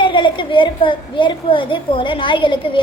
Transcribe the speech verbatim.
வேறுப வேறுபடுவது போல நாய்களுக்கு